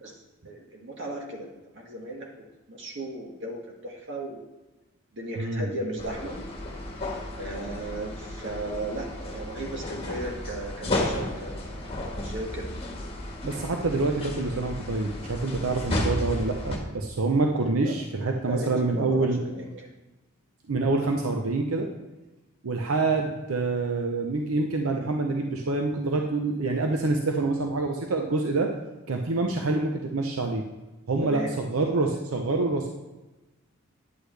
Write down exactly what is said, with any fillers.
بس المتعه بقى في كده، انت معاك زمايلك وتتمشوا والجو كان تحفه والدنيا كانت امم هاديه مش زحمه. آه، فلا رهيبه اسكندريه ك- كممشى كمشي وكده. بس حتى دلوقتي بس اللي زرعوا طيب مش عارف انت تعرف الموضوع ده ولا لا. بس هم الكورنيش في الحته لا مثلا نفسي من برضه اول عشان هناك. من اول خمسة وأربعين كده ولحد آه، يمكن يمكن بعد محمد نجيب بشويه، ممكن لغايه يعني قبل سان ستيفانو مثلا بحاجه بسيطه. الجزء ده كان في ممشى حلو ممكن تتمشى عليه. هم لا، زمان صغروا الرصيف صغروا الرصيف